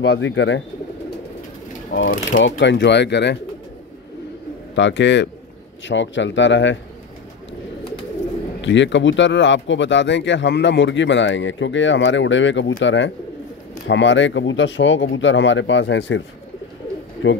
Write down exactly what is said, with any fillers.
बाजी करें और शौक़ का एंजॉय करें ताकि शौक़ चलता रहे। तो ये कबूतर आपको बता दें कि हम ना मुर्गी बनाएंगे क्योंकि ये हमारे उड़े हुए कबूतर हैं। हमारे कबूतर सौ कबूतर हमारे पास हैं सिर्फ, क्योंकि